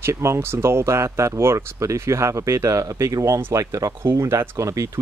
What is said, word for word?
chipmunks and all that, that works. But if you have a bit uh, a bigger ones like the raccoon, that's gonna be too